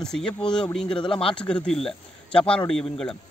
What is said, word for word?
செய்ய போகுது அப்படிங்கிறதுல மாற்று கருத்து இல்லை ஜப்பானுடைய விண்கலம்.